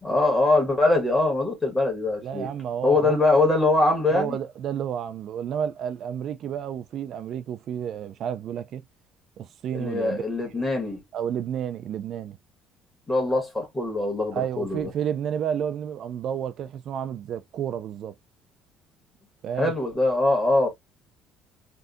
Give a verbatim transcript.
اه اه البلدي، اه ما دقت البلدي ده لا يا اكيد. عم، هو هو ده هو الب- هو ده اللي هو عامله هو يعني. ده, ده اللي هو عامله. انما ال- الامريكي بقى، وفي الامريكي وفي مش عارف بيقول لك ايه، الصيني ال- والياباني، اللبناني، او اللبناني اللبناني اللي هو الاصفر كله او الاخضر ايوه، كله في ده. في لبناني بقى اللي هو بيبقى مدور كده، تحس ان هو عامل زي الكوره بالظبط، فاهم؟ حلو ده، اه اه.